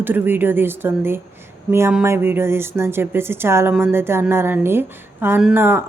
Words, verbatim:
కూతురు వీడియో తీస్తుంది, మీ అమ్మాయి వీడియో తీస్తుందని చెప్పేసి చాలామంది అయితే అన్నారండి. అన్న